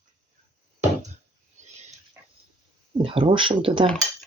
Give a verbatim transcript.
Горошок додам.